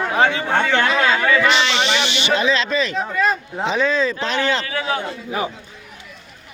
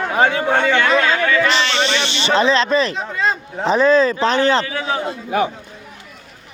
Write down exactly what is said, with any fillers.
હાલે આપે હાલે પાણી આપ.